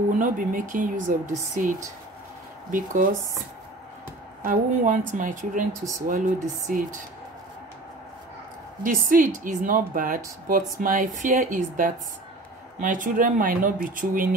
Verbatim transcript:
we will not be making use of the seed, because I won't want my children to swallow the seed. The seed is not bad, but my fear is that my children might not be chewing